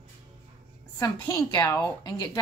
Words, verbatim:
some pink out and get